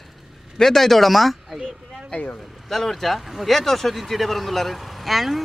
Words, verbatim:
ಬೇತಾಯ್ತೋಡಮ್ಮ ಅಯ್ಯೋ ತಲೆ ವರ್ಷ ಏತು ವರ್ಷ ದಿಂಚಿಡೆ ಬರೋದಿಲ್ಲ